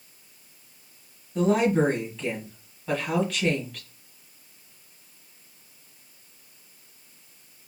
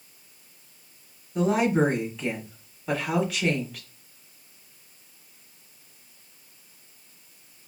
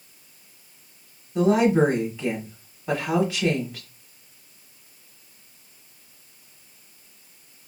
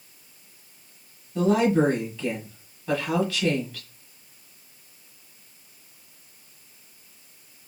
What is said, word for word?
The library again, but how changed.